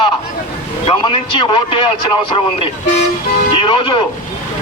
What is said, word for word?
గమనించి ఓటేయాల్సిన అవసరం ఉంది. ఈ రోజు